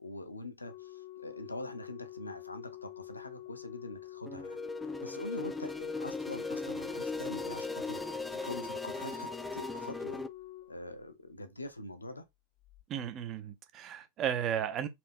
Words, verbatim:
و وأنت أ أنت واضح إنك أنت اجتماعي، فعندك طاقة، فدي حاجة كويسة جدًا إنك تاخدها. بس قُل لي آآ جدية في الموضوع ده؟ إمم، إمم. آآ أن